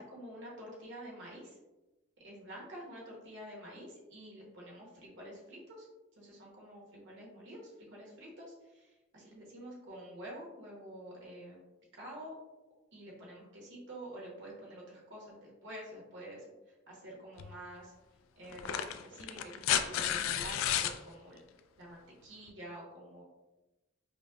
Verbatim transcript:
como una tortilla de maíz, es blanca, es una tortilla de maíz y les ponemos frijoles fritos, entonces son como frijoles molidos, frijoles fritos, así les decimos, con huevo, huevo eh, picado, y le ponemos quesito o le puedes poner otras cosas después, les puedes hacer como más eh, específicas, como la mantequilla o como